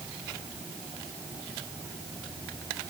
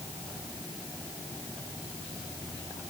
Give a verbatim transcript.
(no speech)